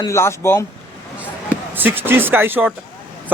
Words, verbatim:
आणि last bomb sixty sky shot